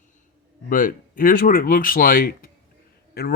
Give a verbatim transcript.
But here's what it looks like